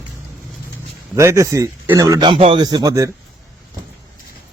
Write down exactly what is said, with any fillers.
যাইতেছি, এনে বলে ডাম পাওয়া গেছে মদের।